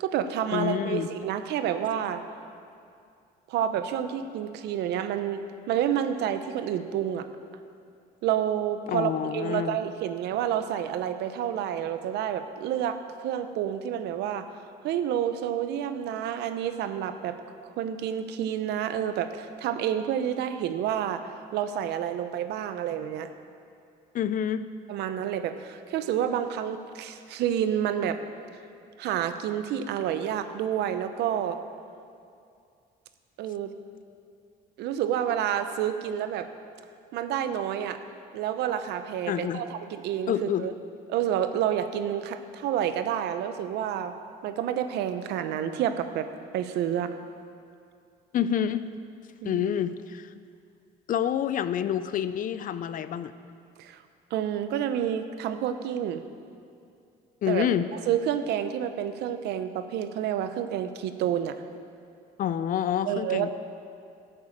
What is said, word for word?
ก็แบบทำอือะไรเบสิกมนะแค่แบบว่าพอแบบช่วงที่กินคลีนอย่างเนี้ยมันมันไม่มั่นใจที่คนอื่นปรุงอ่ะเราพอ๋อเราปรุงเองเราจะเห็นไงว่าเราใส่อะไรไปเท่าไหร่เราจะได้แบบเลือกเครื่องปรุงที่มันแบบว่าเฮ้ยโลโซเดียมนะอันนี้สำหรับแบบคนกินคลีนนะเออแบบทำเองเพื่อที่จะได้เห็นว่าเราใส่อะไรลงไปบ้างอะไรแบบเนี้ย อือฮึประมาณนั้นเลยแบบแค่รู้สึกว่าบางครั้งคลีนมันแบบหากินที่อร่อยยากด้วยแล้วก็เออรู้สึกว่าเวลาซื้อกินแล้วแบบมันได้น้อยอ่ะแล้วก็ราคาแพงแต่อ่าฮะถ้าเราทำกินเองคือเออเออเออเราเราอยากกินเท่าไหร่ก็ได้อะแล้วรู้สึกว่ามันก็ไม่ได้แพงขนาดนั้นเทียบกับแบบไปซื้ออ่ะอือฮึอืมแล้วอย่างเมนูคลีนนี่ทำอะไรบ้างอ่ะอืมก็จะมีทำคั่วกิ้งอืแต่แบบมซื้อเครื่องแกงที่มันเป็นเครื่องแกงประเภทเขาเรียกว่าเครื่องแกงคีโตนอ่ะอ๋ออ๋อเอเครื่องแกงอ